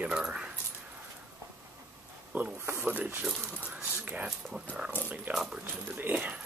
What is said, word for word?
Get our little footage of scat with our only opportunity.